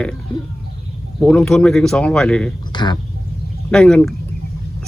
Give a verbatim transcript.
ปูลงทุนไม่ถึงสองร้อยเลยครับได้เงิน